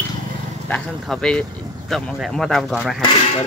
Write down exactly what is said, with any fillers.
रासन थपे एकदम म त अब घरमा खानु